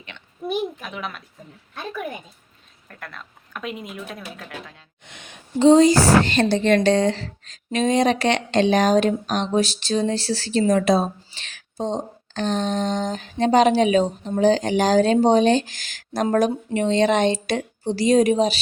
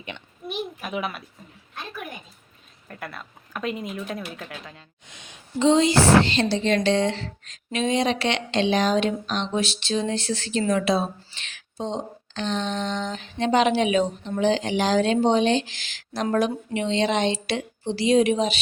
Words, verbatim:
അതുകൂടെ മതി, പെട്ടെന്നാവും. അപ്പോൾ ഇനി നീലൂട്ടനെ വിളിക്കട്ടെ കേട്ടോ ഞാൻ. ഗോയ്സ്, എന്തൊക്കെയുണ്ട്? ന്യൂ ഇയർ ഒക്കെ എല്ലാവരും ആഘോഷിച്ചു എന്ന് വിശ്വസിക്കുന്നു കേട്ടോ. അപ്പോൾ ഞാൻ പറഞ്ഞല്ലോ, നമ്മൾ എല്ലാവരെയും പോലെ നമ്മളും ന്യൂ ഇയർ ആയിട്ട് പുതിയൊരു വർഷം